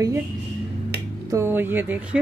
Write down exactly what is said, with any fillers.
तो ये देखिए